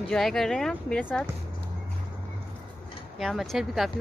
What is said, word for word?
Enjoy कर रहे हैं आप मेरे साथ। यहाँ मच्छर भी काफ़ी